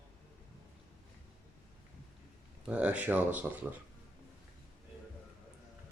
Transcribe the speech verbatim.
və əşyalı satılır.